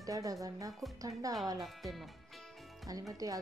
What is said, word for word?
त्या ढगांना खूप थंड हवा लागते मग आणि मग ते